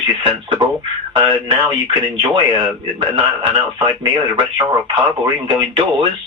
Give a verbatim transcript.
is sensible. Uh, now you can enjoy a, an outside meal at a restaurant or a pub, or even go indoors